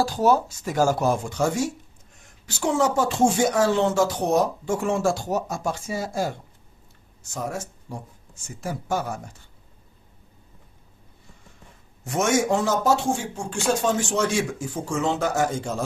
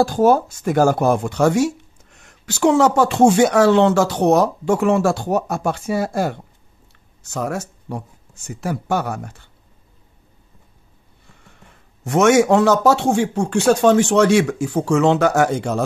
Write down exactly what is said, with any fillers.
trois, c'est égal à quoi à votre avis? Puisqu'on n'a pas trouvé un lambda trois, donc lambda trois appartient à R. Ça reste, donc c'est un paramètre. Vous voyez, on n'a pas trouvé, pour que cette famille soit libre, il faut que lambda A égale à